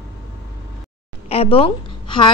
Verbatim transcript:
এবং হার্ট